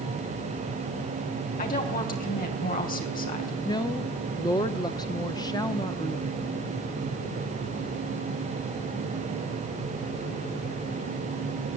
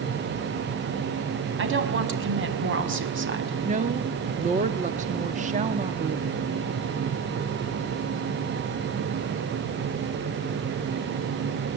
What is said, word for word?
I don't want to commit moral suicide. No, Lord Luxmore shall not ruin you.